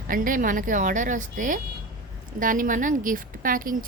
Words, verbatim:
అంటే మనకి ఆర్డర్ వస్తే దాన్ని మనం గిఫ్ట్ ప్యాకింగ్